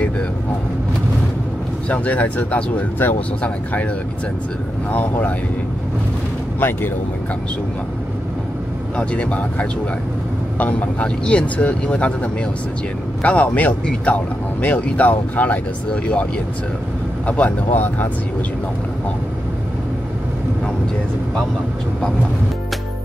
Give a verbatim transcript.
的哦。像这台车，大叔人在我手上还开了一阵子了，然后后来卖给了我们港叔嘛，然后今天把它开出来，帮忙他去验车，因为他真的没有时间，刚好没有遇到了哦，没有遇到他来的时候又要验车，啊，不然的话他自己会去弄了哦。那我们今天是帮忙就帮忙。